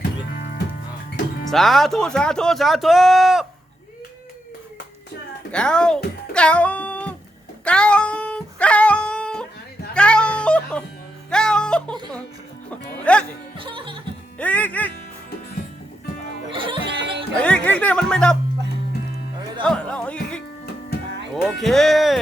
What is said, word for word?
สาธุสาธุสาธุเก้าเก้าเก้าเก้าเก้าเก้าเอ๊ะอีกอีกอีกอีกนี่มันไม่นับเอาเอาอีกอีกโอเค